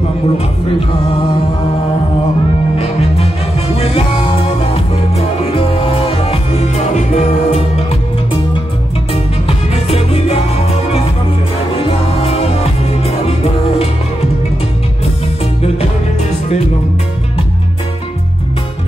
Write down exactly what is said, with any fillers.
Mambo Africa. We love Africa, we love Africa, we love. We say we love this country, we love Africa, we love. The journey is still long.